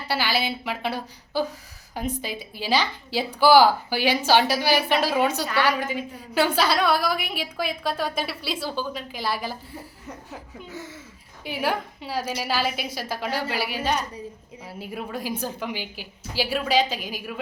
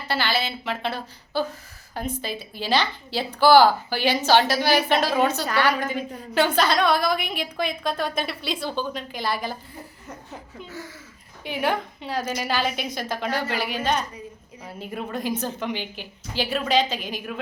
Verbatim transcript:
ಅಂತ ನಾಳೆ ನೆನ್ಪು ಮಾಡ್ಕೊಂಡು ಓಹ್ ಅನಿಸ್ತೈತೆ. ಏನ ಎತ್ಕೋ ಏನು ಸೊಂಟದ ಮೇಲೆ ಎತ್ಕೊಂಡು ರೋಡ್ ಸುತ್ಕೊ ಬಂದ್ಬಿಡ್ತೀನಿ. ನಮ್ಮ ಸಹನ ಹೋಗೋವಾಗ ಹಿಂಗೆ ಎತ್ಕೋ ಎತ್ಕೋತ ಒತ್ತಡಿ ಪ್ಲೀಸ್ ಹೋಗು, ನನ್ನ ಕೈಲಿ ಆಗಲ್ಲ. ಏನು ಅದನ್ನೇ ನಾಳೆ ಟೆನ್ಷನ್ ತಗೊಂಡು ಬೆಳಗ್ಗೆಯಿಂದ ನಿಗ್ರು ಬಿಡು ಇನ್ನು ಸ್ವಲ್ಪ ಮೇಕೆ ಎಗ್ರು ಬಿಡ ತೆಗೆ ನಿಗ್ರು